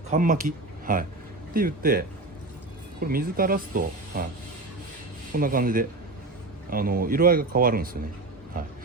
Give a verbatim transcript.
缶巻き、はい、って言ってこれ水垂らすと、はい、こんな感じであの色合いが変わるんですよね。はい、